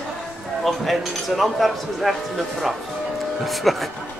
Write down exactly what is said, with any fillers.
Of, en zijn handhaven is echt een vrak. Een vrak?